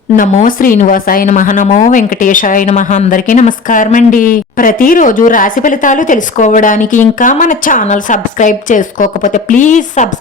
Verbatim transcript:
నమో శ్రీనివాసాయ నమః. నమో వెంకటేశాయ నమః. అందరికీ నమస్కారం అండి. ప్రతిరోజు రాశి ఫలితాలు తెలుసుకోవడానికి ఇంకా మన ఛానల్ సబ్స్క్రైబ్ చేసుకోకపోతే ప్లీజ్ సబ్స్క్రైబ్